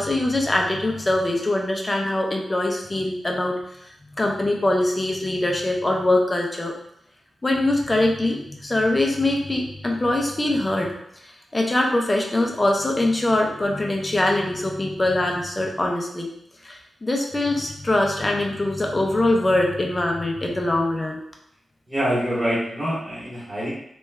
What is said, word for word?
Also uses attitude surveys to understand how employees feel about company policies, leadership, or work culture. When used correctly, surveys make pe- employees feel heard. H R professionals also ensure confidentiality so people answer honestly. This builds trust and improves the overall work environment in the long run. Yeah, you're right. You know, in hiring